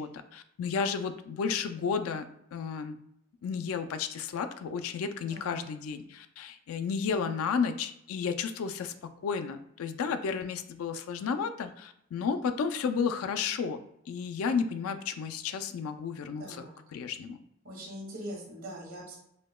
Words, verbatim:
что-то. Но я же вот больше года, а, не ела почти сладкого, очень редко, не каждый день. Э, не ела на ночь, и я чувствовала ся спокойно. То есть да, первый месяц было сложновато, но потом всё было хорошо. И я не понимаю, почему я сейчас не могу вернуться к Так. прежнему. Очень интересно, да, я абс